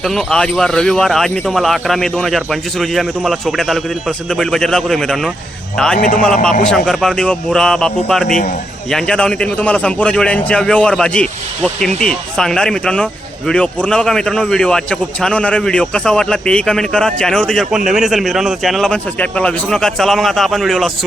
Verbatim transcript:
मित्रांनो आज वार रविवार आज मी तुम्हाला अकरा मे दोन हजार पंचवीस रोजी मी तुम्हाला चोपड्या तालुक्यातील प्रसिद्ध बैल बाजार दाखवतोय मित्रांनो। आज मी तुम्हाला बापू शंकर पारधी व बुरा बापू पारधी यांच्या दावणीतील मी तुम्हाला संपूर्ण जोड्यांच्या व्यवहार भाजी व किमती सांगणार आहे मित्रांनो। व्हिडिओ पूर्ण बघा मित्रांनो। व्हिडिओ आजचा खूप छान होणार आहे। व्हिडिओ कसा वाटला तेही कमेंट करा। चॅनलवरती जर कोण नवीन असेल मित्रांनो तर चॅनलला पण सबस्क्राइब करायला विसरू नका। चला मग आता आपण व्हिडिओला